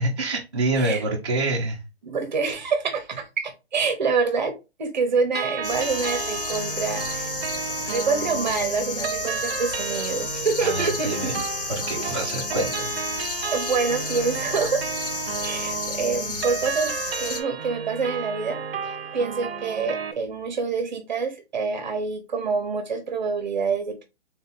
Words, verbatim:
Dime, ¿por qué? Porque la verdad es que suena, va a sonar recontra, recontra mal, va a sonar recontra presumido. A ver, dime, ¿por qué? ¿Qué pasa? Cuéntame. Bueno, pienso, eh, por cosas que, que me pasan en la vida, pienso que en un show de citas eh, hay como muchas probabilidades de que